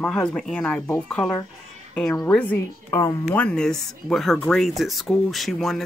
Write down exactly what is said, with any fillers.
My husband and I both color. And Rizzy um, won this with her grades at school. She won this.